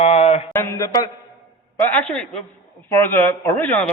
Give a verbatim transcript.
Uh, and but but actually, for the original